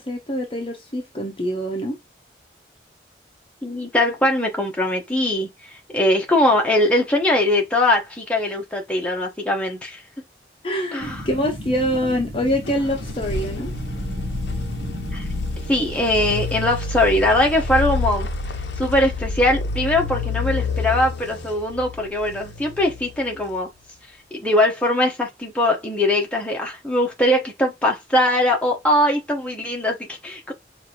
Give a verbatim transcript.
esto de Taylor Swift contigo, ¿no? Y tal cual me comprometí. Eh, es como el, el sueño de, de toda chica que le gusta a Taylor, básicamente. ¡Qué emoción! Obvio que es Love Story, ¿no? Sí, eh, en Love Story. La verdad que fue algo como súper especial. Primero porque no me lo esperaba, pero segundo porque, bueno, siempre existen como de igual forma esas tipo indirectas de, ah, me gustaría que esto pasara, o, ay, esto es muy lindo, así que